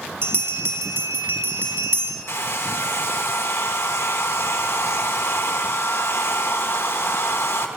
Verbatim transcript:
(no speech)